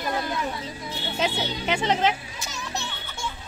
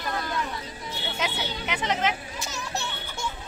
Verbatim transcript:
कैसे कैसा लग रहा है?